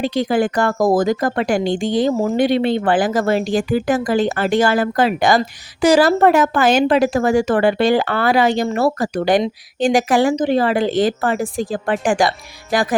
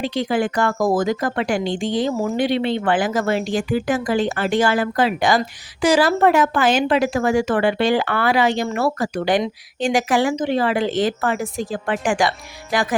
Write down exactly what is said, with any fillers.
நடவடிக்கைகளுக்காக ஒதுக்கப்பட்ட நிதியை முன்னுரிமை வழங்க வேண்டிய திட்டங்களை அடையாளம் கண்டு திறம்பட பயன்படுத்துவது தொடர்பில் ஆராயும் நோக்கத்துடன் இந்த கலந்துரையாடல் ஏற்பாடு செய்யப்பட்டது. நகர